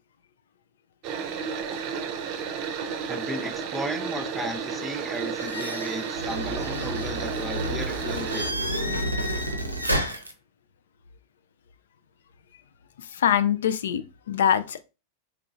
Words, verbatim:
I've been exploring more fantasy. I recently read standalone novel that was beautifully written. Fantasy. That's